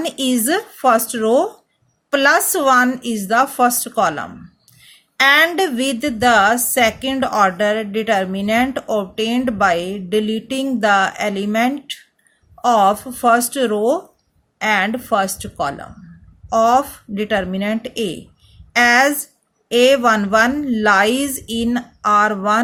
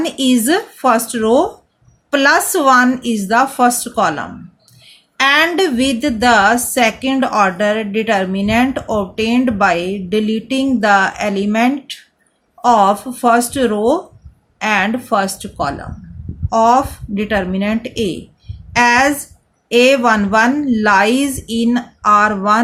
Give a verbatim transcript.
is first row plus one is the first column, and with the second order determinant obtained by deleting the element of first row and first column of determinant A, as A eleven lies in R one